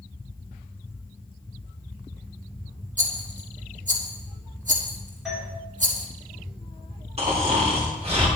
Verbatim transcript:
(no speech)